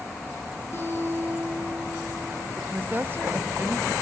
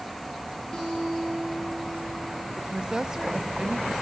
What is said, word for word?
Professor